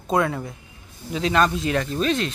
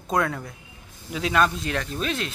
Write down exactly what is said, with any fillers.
করে নেবে যদি না ভিজিয়ে রাখি, বুঝেছিস?